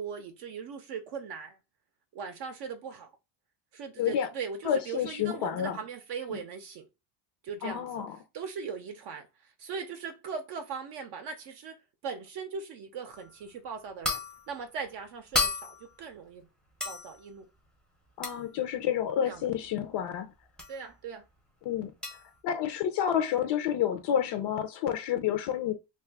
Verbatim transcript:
多，以至于入睡困难，晚上睡得不好，睡得对我就是比如说一根蚊子在旁边飞我也能醒，就这样子、哦、都是有遗传，所以就是各各方面吧。那其实本身就是一个很情绪暴躁的人，那么再加上睡得少，就更容易暴躁易怒。哦，就是这种恶性循环。对呀、啊，对呀、啊。嗯，那你睡觉的时候就是有做什么措施？比如说你